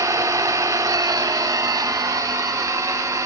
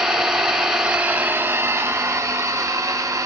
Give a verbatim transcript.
(no speech)